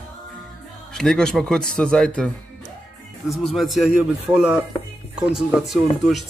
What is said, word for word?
Ich lege euch mal kurz zur Seite. Das muss man jetzt ja hier mit voller Konzentration durch